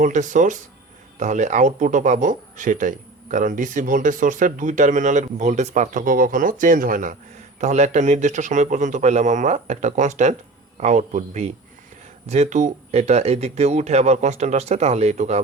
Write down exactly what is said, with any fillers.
Voltage source, তাহলে আউটপুটও পাবো সেটাই, কারণ ডিসি ভোল্টেজ সোর্সের দুই টার্মিনালের ভোল্টেজ পার্থক্য কখনো চেঞ্জ হয় না। তাহলে একটা নির্দিষ্ট সময় পর্যন্ত পাইলাম আমরা একটা কনস্ট্যান্ট আউটপুট ভি। যেহেতু এটা এই দিক দিয়ে উঠে আবার কনস্ট্যান্ট আসছে, তাহলে এটুকু